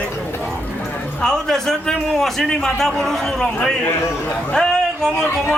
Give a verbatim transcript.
આવું દશરથભાઈ, હું ઓસીની માતા બોલું છું. રોમભાઈ એ કોમો કોમો